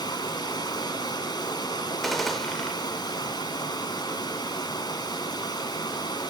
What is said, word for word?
(no speech)